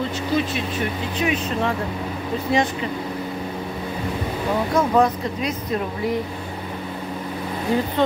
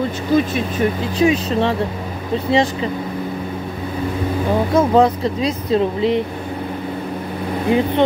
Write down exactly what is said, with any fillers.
Лучку чуть-чуть. И что еще надо? Вкусняшка. Колбаска двести рублей. девятьсот